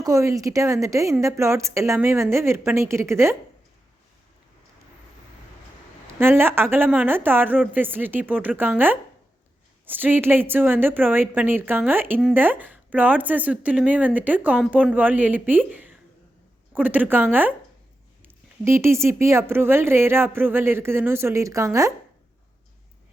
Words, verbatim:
கோவில்கிட்ட வந்துட்டு இந்த பிளாட்ஸ் எல்லாமே வந்து விற்பனைக்கு இருக்குது. நல்ல அகலமான தார் ரோட் ஃபெசிலிட்டி போட்டிருக்காங்க. ஸ்ட்ரீட் லைட்ஸும் வந்து ப்ரொவைட் பண்ணியிருக்காங்க. இந்த பிளாட்ஸை சுற்றிலுமே வந்துட்டு காம்பவுண்ட் வால் எழுப்பி கொடுத்துருக்காங்க. டிடிசிபி அப்ரூவல், ரேரா அப்ரூவல் இருக்குதுன்னு சொல்லியிருக்காங்க.